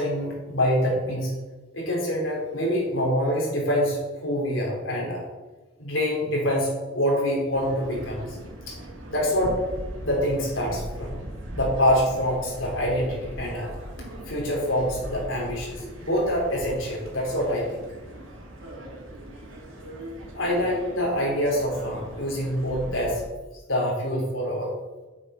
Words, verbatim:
think by that means we can say that maybe noise defines who we are and dream defines what we want to become. That's what the thing starts from. The past forms the identity and uh, future forms the ambitions. Both are essential. That's what I think. I like the ideas of uh, using both as the fuel for our